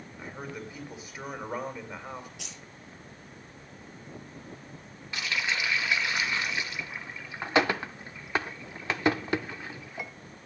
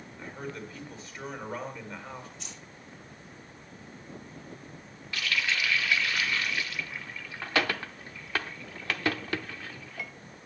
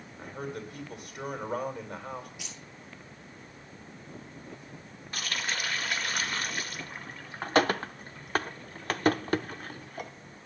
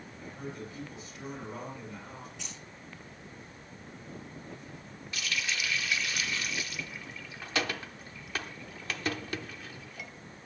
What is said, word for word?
I heard the people stirring around in the house.